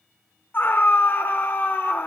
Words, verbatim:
(no speech)